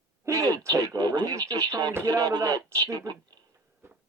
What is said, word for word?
He didn't take over. He's just trying to get out of that stupid